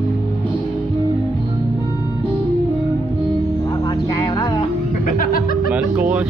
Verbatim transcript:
Đó, con chèo đó. Mà cua